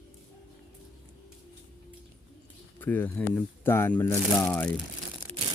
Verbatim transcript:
เพื่อให้น้ำตาลมันละลาย